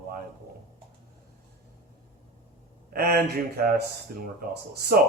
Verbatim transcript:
reliable. And Dreamcast didn't work also. So